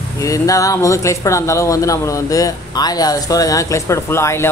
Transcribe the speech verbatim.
இது இருந்தால் தான் நம்ம வந்து கிளச் பேட் அந்த அளவு வந்து நம்மளுக்கு வந்து ஆயில் ஸ்டோரேஜ் ஆனால் கிளச் பேட் ஃபுல்லாக ஆயிலாக